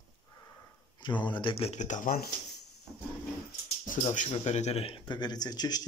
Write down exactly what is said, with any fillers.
Prima mână de glet pe tavan. Să dau și pe peretele, pe perețe aceștia.